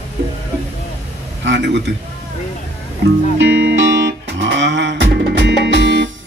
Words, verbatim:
Hide it with the. Ah.